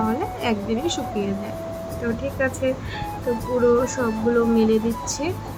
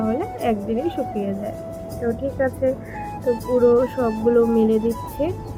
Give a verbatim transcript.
তাহলে একদিনেই শুকিয়ে যায়। তো ঠিক আছে, তো পুরো সবগুলো মেলে দিচ্ছি।